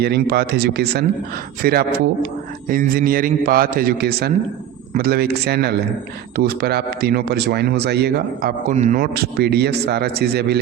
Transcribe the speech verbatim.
Engineering path education, फिर आपको engineering path education मतलब एक चैनल है, तो उस पर आप तीनों पर ज्वाइन हो जाइएगा। आपको नोट्स, पीडीएफ सारा चीज़ अवेलेबल